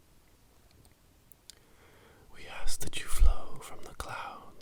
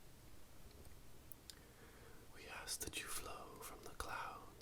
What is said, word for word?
We ask that you flow from the clouds